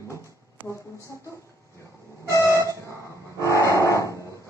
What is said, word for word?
dua puluh satu. Ya Allah, masih aman.